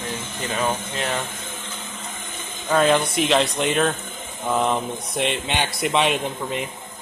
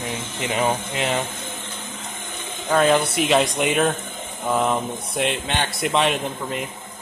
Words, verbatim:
And, you know, yeah. Alright, guys, I'll see you guys later. Um, say, Max, say bye to them for me.